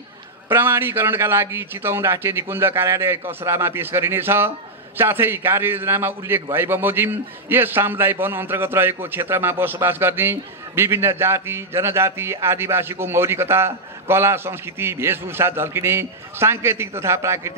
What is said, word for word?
प्रमाणीकरणका लागि चितवन राष्ट्रिय निकुञ्ज कार्यालय कसरामा पेश गरिनेछ। साथै कार्ययोजनामा उल्लेख भए बमोजिम यस सामुदायिक वन अन्तर्गत रहेको क्षेत्रमा बसोबास गर्ने विभिन्न जाति जनजाति आदिवासीको मौलिकता कला संस्कृति वेशभूषा झल्किने सांकेतिक तथा प्राकृतिक